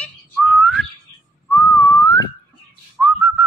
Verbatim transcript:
(no speech)